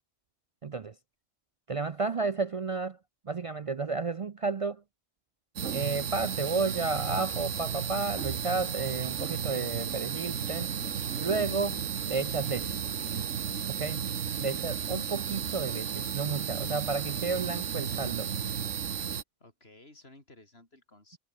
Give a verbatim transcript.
Entonces, te levantas a desayunar, básicamente te hace- haces un caldo, eh, pa, cebolla, ajo, pa, pa, pa, lo echas, eh, un poquito de perejil, ten. Luego le echas leche, ¿ok? Le echas un poquito de leche, no mucha, o sea, para que quede blanco el caldo. Ok, suena interesante el concepto.